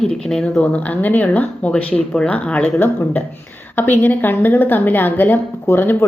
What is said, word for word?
ഇരിക്കണേന്ന് തോന്നും. അങ്ങനെയുള്ള മുഖശേപ്പുള്ള ആളുകളും ഉണ്ട്. അപ്പോൾ ഇങ്ങനെ കണ്ണുകൾ തമ്മിൽ അകലം കുറഞ്ഞു